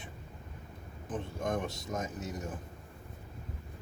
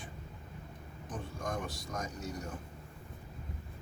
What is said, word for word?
I was slightly low.